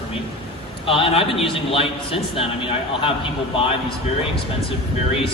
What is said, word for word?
Uh, and I've been using Light since then. I mean, I, I'll have people buy these very expensive, very